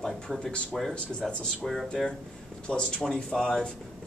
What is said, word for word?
by perfect squares, because that's a square up there, plus twenty-five